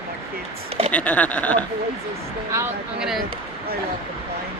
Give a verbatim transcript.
My kids. My boys are standing I'll, back I'm gonna. They love the plane.